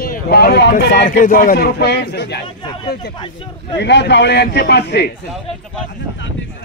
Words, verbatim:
सारखे रुपये विलास जावळे यांचे पाचशे